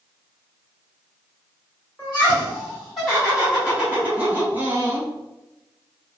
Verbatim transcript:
(no speech)